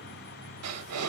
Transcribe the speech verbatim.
(no speech)